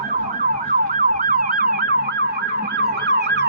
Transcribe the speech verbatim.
(no speech)